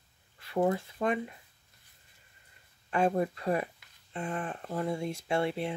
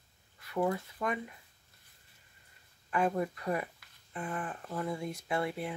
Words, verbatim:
fourth one, I would put uh, one of these belly bands